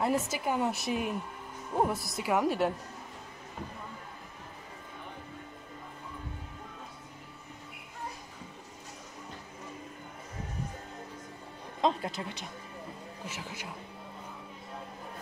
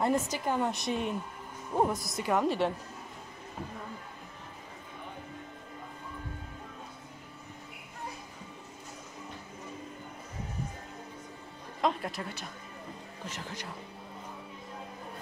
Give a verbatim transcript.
Eine Stickermaschine. Oh, was für Sticker haben die denn? Oh, Gacha, Gacha. Gacha, Gacha.